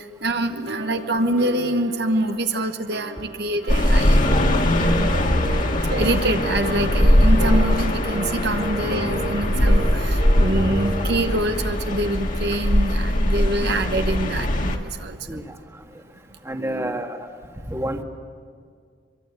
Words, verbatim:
Um, like Tom and Jerry, in some movies also they have recreated. I edited as like in some movies we can see Tom and Jerry as in some um, key roles also they will play in, uh, they will added in that movies also. And uh, the one